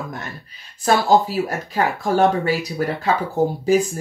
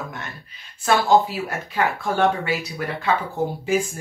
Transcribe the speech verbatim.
man. Some of you had collaborated with a Capricorn business